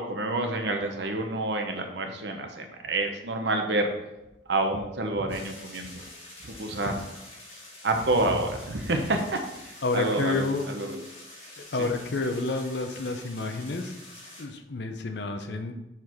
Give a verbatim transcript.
comemos en el desayuno, en el almuerzo y en la cena. Es normal ver a un salvadoreño comiendo pupusas a toda hora. Ahora, que veo, ahora que veo las, las, las imágenes, me, se me hacen